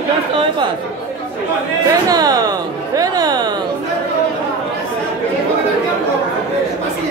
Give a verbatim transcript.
Canção, hein, parça? Sei não, sei não.